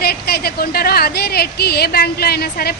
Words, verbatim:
rate కి అయితే కొంటారో అదే రేట్ కి ఏ బ్యాంక్ లో అయినా సరే